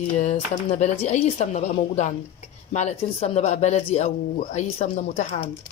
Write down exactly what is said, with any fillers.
سمنه بلدي، اي سمنه بقى موجوده عندك، معلقتين سمنه بقى بلدي او اي سمنه متاحه عندك.